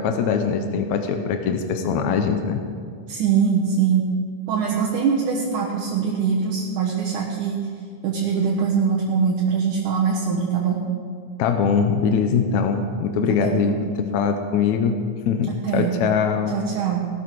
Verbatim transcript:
capacidade, né, de ter empatia por aqueles personagens, né? Sim, sim. Pô, mas gostei muito desse papo sobre livros. Pode deixar que eu te ligo depois num outro momento pra gente falar mais sobre, tá bom? Tá bom, beleza então. Muito obrigado Até. aí por ter falado comigo. Tchau, Até. Tchau, tchau. tchau.